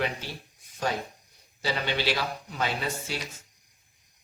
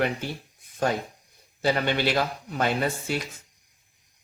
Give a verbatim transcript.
Twenty five. Then हमें मिलेगा minus six